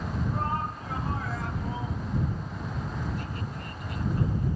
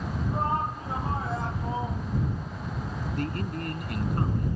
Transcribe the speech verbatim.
The Indian in College.